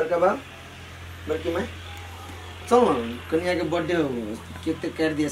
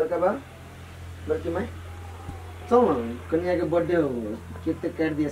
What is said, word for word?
का बाद लड़की में चल ना कन्या के बर्थडे हो केक तो काट दिया